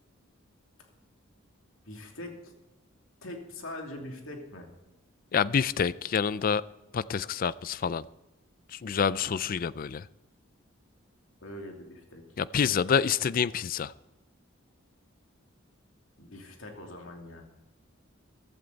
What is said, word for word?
Biftek tek sadece biftek mi? Ya biftek yanında patates kızartması falan. Güzel bir sosuyla böyle. Öyle bir biftek. Ya pizza da istediğin pizza. Biftek o zaman ya.